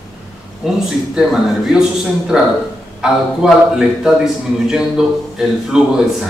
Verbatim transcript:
un sistema nervioso central al cual le está disminuyendo el flujo de sangre.